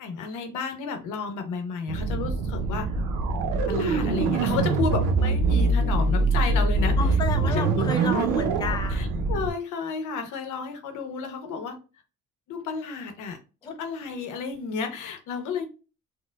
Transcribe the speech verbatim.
แต่งอะไรบ้างที่แบบลองแบบใหม่ ๆ อะ เขาจะรู้สึกว่า ประหลาด อะไรอย่างเงี้ย แล้วเขาก็จะพูดแบบไม่มีถนอมน้ำใจเราเลยนะ อ๋อ แสดงว่าเราเคยลองเหมือนกัน เคย เคยค่ะ เคยลองให้เขาดู แล้วเขาก็บอกว่า "ดูประหลาดอะ ชุดอะไร?" อะไรอย่างเงี้ย เราก็เลย